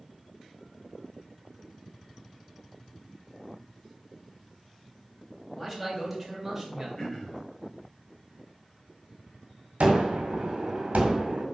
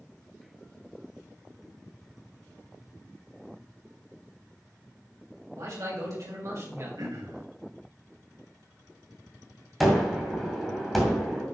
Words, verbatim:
Why should I go to Tchernomoshenko?